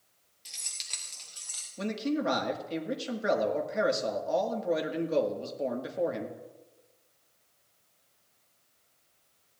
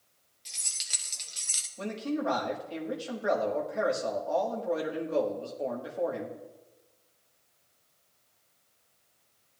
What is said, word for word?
When the king arrived, a rich umbrella or parasol, all embroidered in gold, was borne before him.